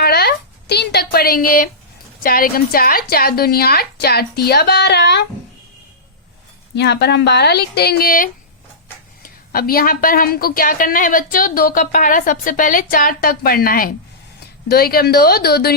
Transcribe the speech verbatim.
बारह तीन तक पढ़ेंगे। चार एकम चार, चार दूनी आठ, चार तिया बारह। यहाँ पर हम बारह लिख देंगे। अब यहाँ पर हमको क्या करना है बच्चों, दो का पहाड़ा सबसे पहले चार तक पढ़ना है। दो एकम दो, दो दूनी